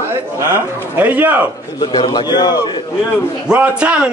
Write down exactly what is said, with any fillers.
Huh? Hey, yo. Look at him like yo, yo. Raw talent.